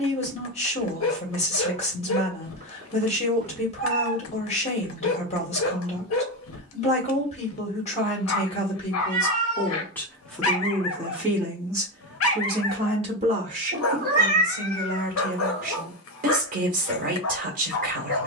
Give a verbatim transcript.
He was not sure from Missus Vixen's manner whether she ought to be proud or ashamed of her brother's conduct, and like all people who try and take other people's ought for the rule of their feelings, she was inclined to blush at the singularity of action. This gives the right touch of colour.